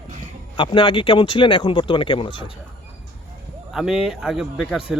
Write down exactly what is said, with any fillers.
আপনি আগে কেমন ছিলেন, এখন বর্তমানে কেমন আছেন? আমি আগে বেকার ছিলাম।